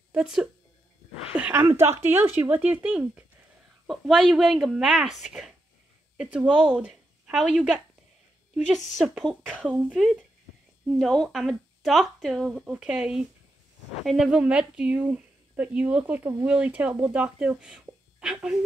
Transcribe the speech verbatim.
That's... I'm Doctor Yoshi, what do you think? Why are you wearing a mask? It's old. How are you got... You just support COVID? No, I'm a doctor, okay? I never met you, but you look like a really terrible doctor. I'm